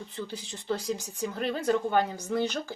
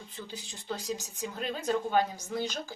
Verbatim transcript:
цю тисячу сто сімдесят сім гривень з урахуванням знижок